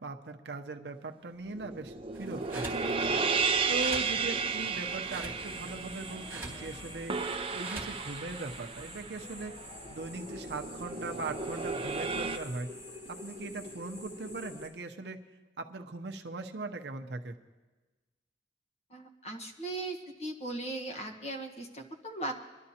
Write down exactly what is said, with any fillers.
বা আপনার কাজের ব্যাপারটা নিয়ে না বেশ বিরক্ত। তো যদি একটু ব্যাপারটা আরেকটু ভালোভাবে বলতেন যে আসলে এই যে যে ঘুমের ব্যাপারটা, এটা কি আসলে দৈনিক যে সাত ঘন্টা বা আট ঘন্টা ঘুমের দরকার হয়, আপনি কি এটা পূরণ করতে পারেন? নাকি আসলে আপনার ঘুমের সময়সীমাটা কেমন থাকে? আ আসলে যদি বলি, আগে আমি চেষ্টা করতাম বা